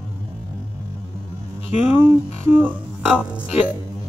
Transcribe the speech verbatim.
Q Q up.